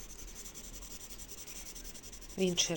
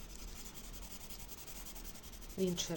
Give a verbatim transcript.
в інший